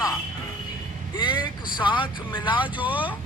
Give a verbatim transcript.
एक साथ मिला जो